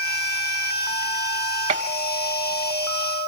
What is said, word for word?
(no speech)